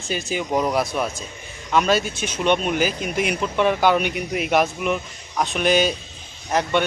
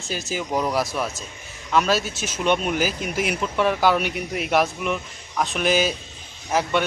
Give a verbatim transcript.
এর চেয়েও বড় গাছও আছে। আমরাই দিচ্ছি সুলভ মূল্যে, কিন্তু ইনপুট করার কারণে কিন্তু এই গাছগুলোর আসলে একবারে